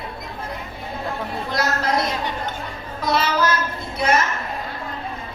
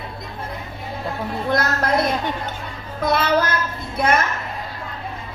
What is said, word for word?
Ulang balik. Pelawak tiga.